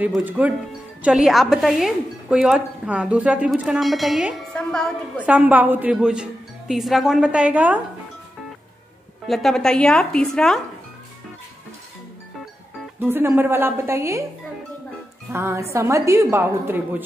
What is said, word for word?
त्रिभुज, गुड। चलिए आप बताइए कोई और, हाँ दूसरा त्रिभुज का नाम बताइए। समबाहु त्रिभुज। समबाहु त्रिभुज। तीसरा कौन बताएगा? लता बताइए आप तीसरा, दूसरे नंबर वाला आप बताइए। हाँ समद्विबाहु त्रिभुज।